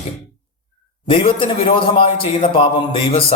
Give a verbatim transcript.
ദൈവത്തിന് വിരോധമായി ചെയ്യുന്ന പാപം ദൈവ